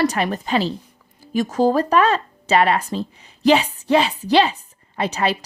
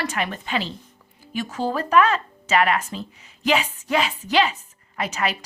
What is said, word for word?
time with Penny. You cool with that? Dad asked me. Yes, yes, yes, I typed.